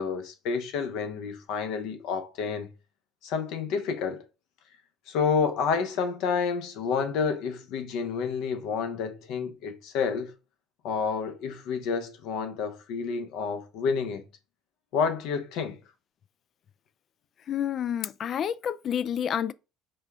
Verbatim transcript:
uh, special when we finally obtain something difficult. So I sometimes wonder if we genuinely want the thing itself or if we just want the feeling of winning it. What do you think? Hmm, I completely understand